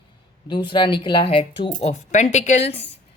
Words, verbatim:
दूसरा निकला है टू ऑफ पेंटिकल्स,